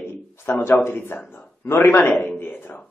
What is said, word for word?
stanno già utilizzando. Non rimanere indietro.